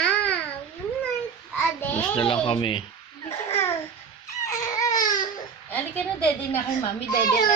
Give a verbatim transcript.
Miss na lang kami. Halika na, daddy na kay mami, daddy na.